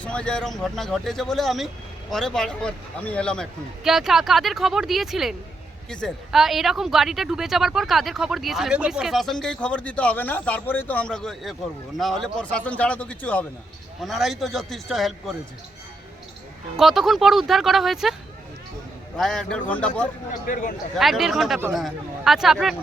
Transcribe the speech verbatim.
সময় যে এরকম ঘটনা ঘটেছে বলে আমি পরে আমি এলাম এক্ষুনি। কাদের খবর দিয়েছিলেন? কিসের? এরকম গাড়িটা ডুবে যাওয়ার পর কাদের খবর দিয়েছিলেন? পুলিশকে? প্রশাসনকেই খবর দিতে হবে না, তারপরেই তো আমরা এ করব, না হলে প্রশাসন ছাড়া তো কিছু হবে না। ওনারাই তো যথেষ্ট হেল্প করেছে। কতক্ষণ পর উদ্ধার করা হয়েছে? প্রায় এক দেড় ঘন্টা পর। এক দেড় ঘন্টা পর। আচ্ছা, আপনার